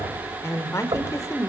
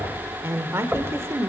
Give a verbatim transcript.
and my thinking is similar.